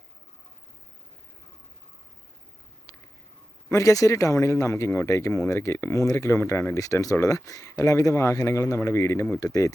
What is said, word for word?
മുരിക്കാശ്ശേരി ടൗണിൽ നമുക്ക് ഇങ്ങോട്ടേക്ക് മൂന്നര മൂന്നര കിലോമീറ്ററാണ് ഡിസ്റ്റൻസ് ഉള്ളത്. എല്ലാവിധ വാഹനങ്ങളും നമ്മുടെ വീടിൻ്റെ മുറ്റത്ത്